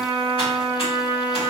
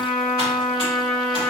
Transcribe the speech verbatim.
(no speech)